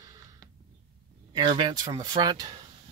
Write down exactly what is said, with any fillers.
air vents from the front.